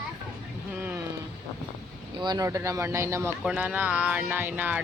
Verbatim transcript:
ಹ್ಞೂ ಇವ ನೋಡ್ರಿ ನಮ್ಮ ಅಣ್ಣ ಇನ್ನು ಮಕ್ಕೊಂಡಾನ. ಆ ಅಣ್ಣ ಇನ್ನು